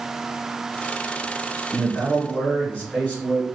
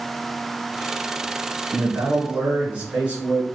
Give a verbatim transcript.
In the battle blur, his face would